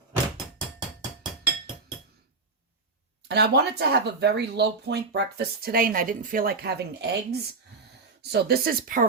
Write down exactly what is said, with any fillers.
And I wanted to have a very low point breakfast today, and I didn't feel like having eggs. So this is perfect.